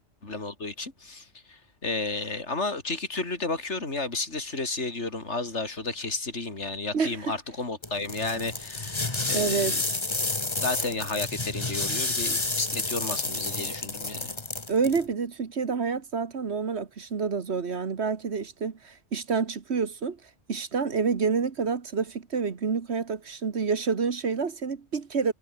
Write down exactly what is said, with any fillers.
problem olduğu için. Ee, ama öteki türlü de bakıyorum ya, bisiklet süresi diyorum az daha şurada kestireyim yani, yatayım artık, o moddayım yani. Evet. Ee, zaten ya hayat yeterince yoruyor, bir bisiklet yormasın bizi diye düşündüm yani. Öyle, bir de Türkiye'de hayat zaten normal akışında da zor yani. Belki de işte işten çıkıyorsun. İşten eve gelene kadar trafikte ve günlük hayat akışında yaşadığın şeyler seni bir kere